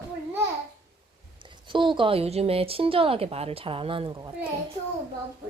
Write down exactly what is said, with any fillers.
원래 소우가 요즘에 친절하게 말을 잘 안 하는 것 같아. 그래, 소우 뭐